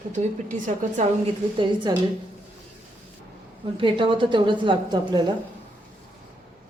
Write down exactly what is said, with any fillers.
तर तुम्ही पिठी साखर चाळून घेतली तरी चालेल, पण फेटावं तर तेवढंच लागतं आपल्याला.